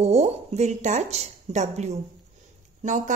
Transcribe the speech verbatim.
O will touch W. Now